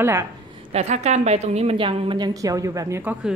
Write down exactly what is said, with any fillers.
แหละแต่ถ้าก้านใบตรงนี้มันยังมันยังเขียวอยู่แบบนี้ก็คือ